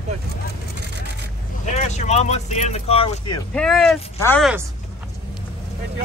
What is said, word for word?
Paris, your mom wants to get in the car with you. Paris! Paris!